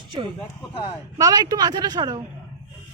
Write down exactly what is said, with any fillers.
বাবা একটু মাথাটা সরাও।